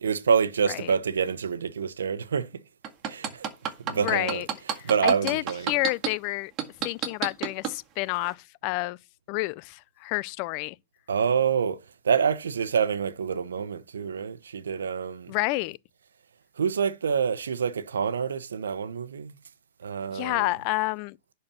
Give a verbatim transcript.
It was probably just right. about to get into ridiculous territory. but, right. But I, I did like... hear they were thinking about doing a spin-off of Ruth, her story. Oh, that actress is having like a little moment too, right? She did um Right. Who's like the she was like a con artist in that one movie? Um, yeah, um